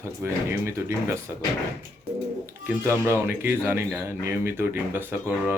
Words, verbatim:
থাকবে, নিয়মিত ডিম বাচ্চা করবে। কিন্তু আমরা অনেকেই জানি না নিয়মিত ডিম বাচ্চা করা